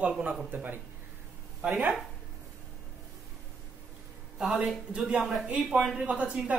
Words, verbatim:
কল্পনা করতে পারি পারি না? তাহলে যদি আমরা এই পয়েন্টের কথা চিন্তা